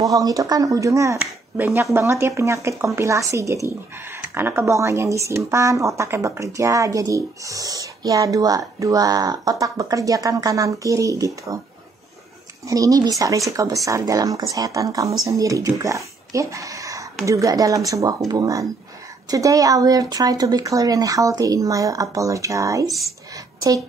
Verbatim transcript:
Bohong itu kan ujungnya banyak banget ya penyakit kompilasi jadi. Karena kebohongan yang disimpan, otaknya bekerja, jadi ya dua dua otak bekerja kan kanan kiri gitu. Dan ini bisa risiko besar dalam kesehatan kamu sendiri juga, ya. Juga dalam sebuah hubungan. Today I will try to be clear and healthy in my apologize. Take